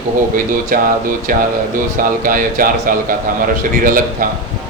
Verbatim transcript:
कहो भाई दो चार दो चार दो साल का या चार साल का था, हमारा शरीर अलग था,